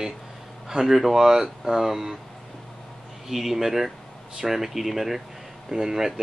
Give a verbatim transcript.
one hundred watt um, heat emitter, ceramic heat emitter, and then right there